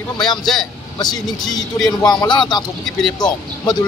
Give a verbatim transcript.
ꯃꯌꯥꯝꯁꯦ ꯃꯁꯤ ꯅꯤꯡꯊꯤ ꯇꯨꯔꯦꯟ ꯋꯥꯡꯃ ꯂꯥꯟꯅ ꯇꯥꯟꯊꯣꯛꯄꯒꯤ ꯐꯤꯔꯦꯞꯇꯣ ꯃꯗꯨ